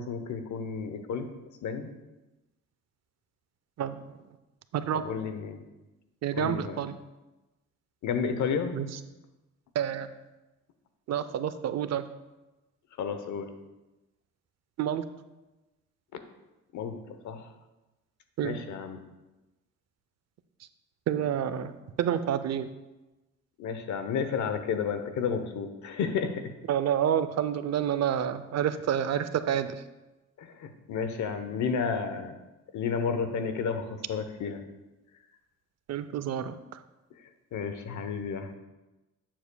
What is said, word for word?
ممكن يكون إيطالي، أسباني. لا، طب قربت. قول لي. هي قول جنب لي بقى. إيطاليا. جنب إيطاليا. ماشي. آه. لا خلاص أقول أنا. خلاص قول. مالطا. مالطا صح. مم. ماشي يا عم. كده كده متعادلين. ماشي يا عم، نقفل على كده بقى، انت كده مبسوط. أنا أه الحمد لله إن أنا عرفت عرفت أتعادل. ماشي يا عم، لينا لينا مرة تانية كده وهخسرك فيها. في انتظارك. ماشي حبيبي يا